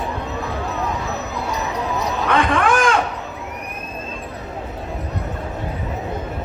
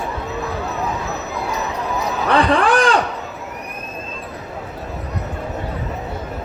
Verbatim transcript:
ఆహా